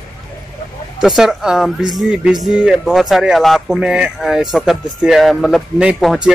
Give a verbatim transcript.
तो सर बिजली बिजली बहुत सारे इलाकों में इस वक्त मतलब नहीं पहुंची